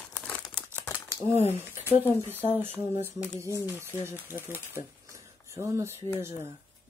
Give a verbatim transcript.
Ой, кто там писал, что у нас в магазине не свежие продукты. Все у нас свежее.